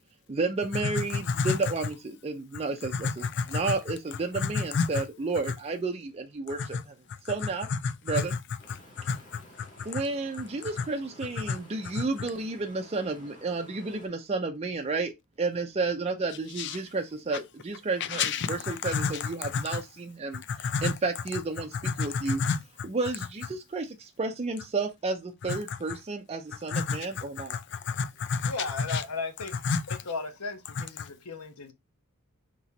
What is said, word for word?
Then the married, then the, well, I mean, no, it says, it says, now it says, then the man said, Lord, I believe, and he worshipped him. So now, brother, when Jesus Christ was saying, do you believe in the Son of, uh, do you believe in the Son of Man, right? And it says, and after that, Jesus Christ said, Jesus Christ, verse thirty-seven says, you have now seen him. In fact, he is the one speaking with you. Was Jesus Christ expressing himself as the third person, as the Son of Man, or not? Yeah, and I, and I think it makes a lot of sense because he's appealing to